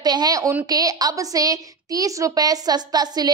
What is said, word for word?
हैं उनके अब से तीस रुपए सस्ता सिले